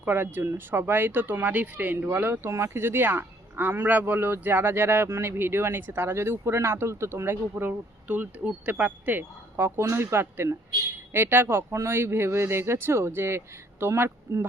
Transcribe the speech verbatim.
করার জন্য। সবাই তো তোমারই ফ্রেন্ড, বলো তোমাকে যদি আমরা বলো যারা যারা মানে ভিডিও বানিয়েছে তারা যদি উপরে না তুলতো তোমরা কি উপরে তুলতে উঠতে পারতে? কখনোই পারতে না। এটা কখনোই ভেবে দেখেছো যে তোমার